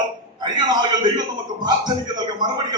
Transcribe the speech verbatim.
കഴിയണ ആളുകൾ ദൈവം നമുക്ക് പ്രാർത്ഥനയ്ക്ക് നൽകുക മറുപടി